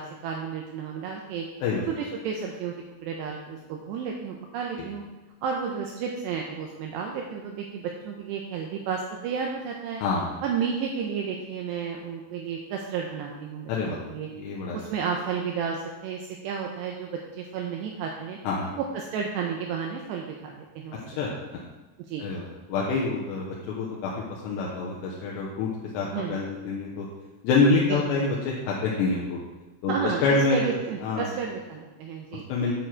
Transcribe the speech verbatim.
से काली मिर्च, नमक डाल के सही बात है। छोटे-छोटे सब्जियों के टुकड़े डाल के उसको भून लेती हूँ, पका लेती जी। हूँ और वो जो स्ट्रिप्स हैं वो उसमें डाल देती हूँ। तो देखिए बच्चों के लिए एक हेल्दी पास्ता तैयार हो जाता है हाँ। और मीठे के लिए देखिए मैं उनके लिए कस्टर्ड बनाती हूँ अरे बच्चों वाह! के लिए। ये बड़ा अच्छा उसमें आप फल भी डाल सकते हैं, इससे क्या होता है जो बच्चे फल नहीं खाते हैं, हाँ, हाँ। वो कस्टर्ड खाने के बहाने फल भी खा लेते हैं उससे। अच्छा। जी। अरे वाह! वाक़ई वो अ, बच्चों को तो काफ़ी पसंद आता होगा कस्टर्ड और फ्रूट्स के साथ आप हुँ, डाल देंगी तो जनरली क्या होता है बिल्कुल। कि बच्चे खाते नहीं हैं फ्रूट, तो हाँ, कस्टर्ड में कस्टर्ड अ, हाँ, कस्टर्ड भी खा लेते हैं। जी। उसमें मिल्क